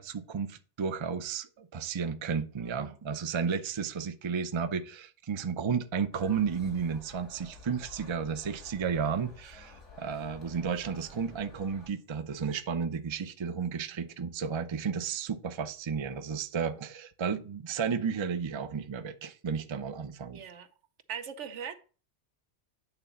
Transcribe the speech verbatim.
Zukunft durchaus passieren könnten. Ja, also sein letztes, was ich gelesen habe, ging es um Grundeinkommen irgendwie in den zwanzig fünfziger oder sechziger Jahren, äh, wo es in Deutschland das Grundeinkommen gibt. Da hat er so eine spannende Geschichte darum gestrickt und so weiter. Ich finde das super faszinierend. Also ist da, da, seine Bücher lege ich auch nicht mehr weg, wenn ich da mal anfange. Ja, also gehört